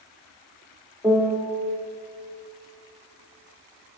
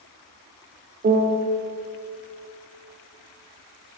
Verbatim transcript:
(no speech)